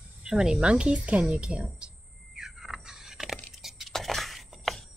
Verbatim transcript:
How many monkeys can you count?